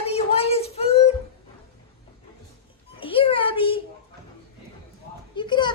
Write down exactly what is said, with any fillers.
Abby, you want his food? Here, Abby. You can have